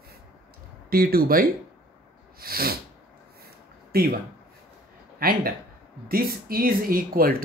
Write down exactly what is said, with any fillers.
T two by T one, and this is equal to